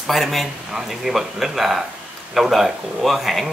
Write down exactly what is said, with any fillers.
Spider-Man, đó, những cái vật rất là lâu đời của hãng